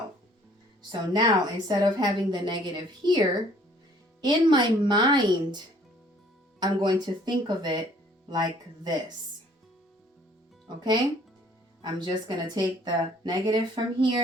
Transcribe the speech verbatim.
So now, instead of having the negative here, in my mind, I'm going to think of it like this. Okay? I'm just going to take the negative from here